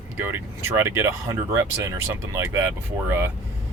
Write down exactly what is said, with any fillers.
go to try to get one hundred reps in or something like that before uh,